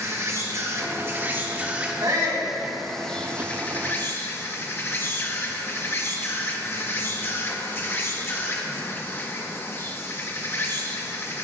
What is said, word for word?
Hey!